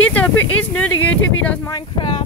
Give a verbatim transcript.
Deze is nu de YouTube, dat is Minecraft.